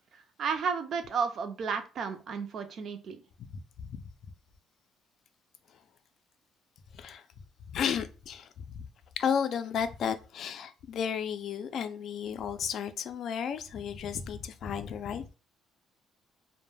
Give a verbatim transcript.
I have a bit of a black thumb, unfortunately. Oh, don't let that bury you, and we all start somewhere, so you just need to find the right